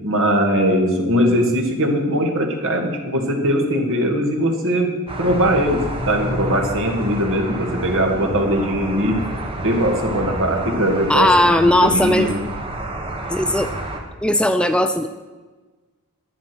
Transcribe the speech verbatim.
Mas um exercício que é muito bom de praticar é tipo, você ter os temperos e você provar eles, sabe? Provar sem a comida mesmo, você pegar, botar o dedinho ali, ver qual sabor da páprica, ver qual sabor Ah, do nossa, mas cominho. isso, isso é um negócio